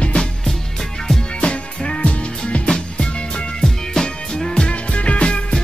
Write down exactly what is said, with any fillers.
(no speech)